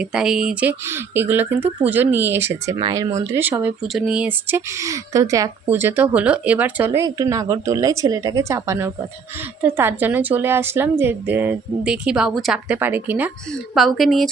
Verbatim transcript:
তাই এই যে এগুলো কিন্তু পুজো নিয়ে এসেছে, মায়ের মন্দিরে সবাই পুজো নিয়ে এসছে। তো যাক, পুজো তো হলো, এবার চলো একটু নাগরদোল্লায় ছেলেটাকে চাপানোর কথা। তো তার জন্য চলে আসলাম যে দেখি বাবু চাপতে পারে কি না। বাবুকে নিয়ে